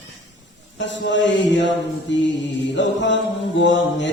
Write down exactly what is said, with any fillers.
水印字路通光